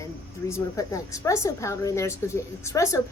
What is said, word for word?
And the reason we're putting that espresso powder in there is because the espresso